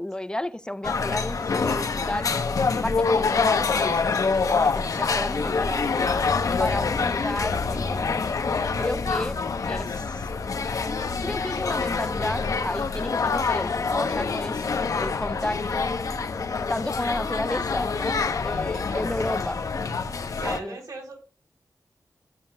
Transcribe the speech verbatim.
Lo ideale è che sia un viaggio magari creo que creo que es una mentalidad ahí tiene que manejar el, el contacto tanto con la naturaleza, ¿no? En Europa.